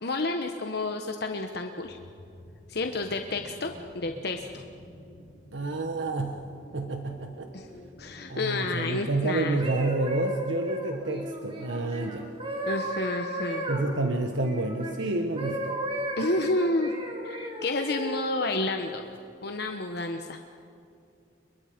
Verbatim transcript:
Molan es como, esos también están cool. ¿Sí? Entonces de texto, de texto. Ah. Ay, pensaba en mensajes de voz, yo los de texto. Ah, ya. Ajá, ajá. Esos también están buenos. Sí, me gustó. ¿Qué es decir modo bailando? Una mudanza.